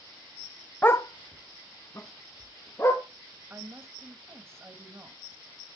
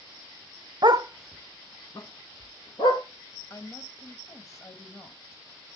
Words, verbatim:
I must confess I do not.